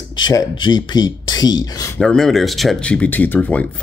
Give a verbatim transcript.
Chat G P T. Now remember, there's Chat G P T three point five.